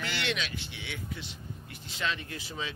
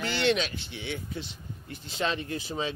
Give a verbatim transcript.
Be here next year because he's decided to go somewhere